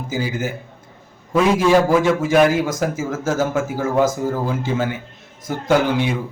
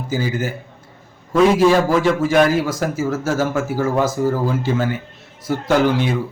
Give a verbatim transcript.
ಮುಕ್ತಿ ನೀಡಿದೆ. ಹೊಯ್ಗೆಯ ಭೋಜ ಪೂಜಾರಿ ವಸಂತಿ ವೃದ್ಧ ದಂಪತಿಗಳು ವಾಸವಿರುವ ಒಂಟಿ ಮನೆ, ಸುತ್ತಲೂ ನೀರು.